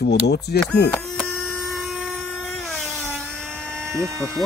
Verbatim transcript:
Вот, вот здесь, ну... Здесь пошло.